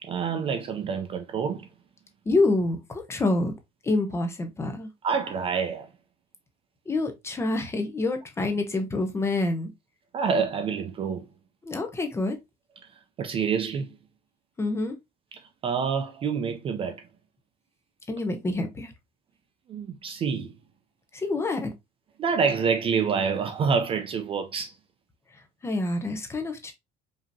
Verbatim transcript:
I'm like sometime controlled. You control. Impossible. I try. You try. Your try needs improvement. I, I will improve. Okay, good. But seriously, Mm-hmm. uh, you make me better. And you make me happier. See, See what? that exactly why our friendship works. Ah, yeah, that's kind of